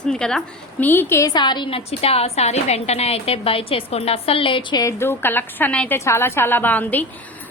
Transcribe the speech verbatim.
కదా. మీకు ఏ శారీ నచ్చితే ఆ శారీ వెంటనే అయితే బై చేసుకోండి, అస్సలు లేట్ చేయొద్దు. కలెక్షన్ అయితే చాలా చాలా బాగుంది.